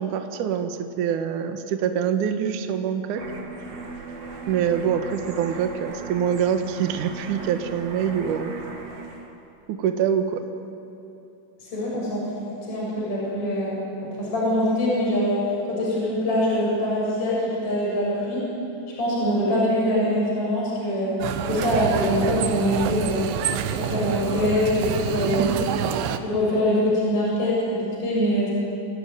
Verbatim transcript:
partir là, on s'était euh, on s'était tapé un déluge sur Bangkok. Mais euh, bon, après, c'était Bangkok, euh, c'était moins grave qu'il y ait de la pluie qu'à Chiang Mai ou, euh, ou Koh Tao, quoi. C'est vrai qu'on s'en foutait un peu de la pluie. euh, Enfin, c'est pas vraiment douter, mais genre, quand t'es sur une plage euh, paradisiaque et que t'as de la pluie, je pense qu'on n'aurait pas vécu la même expérience que, que ça à Bangkok. On était euh, pour faire la toilette, pour, euh, pour faire les routines d'arcade, vite fait, mais